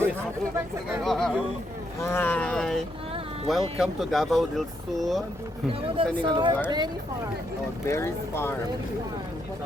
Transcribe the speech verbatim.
Hi. Welcome to Davao del Sur. Davao del Sur, Berry Farm. Oh, Berry Farm.